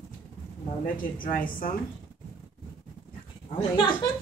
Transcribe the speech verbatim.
Now let it dry some. I'll wait.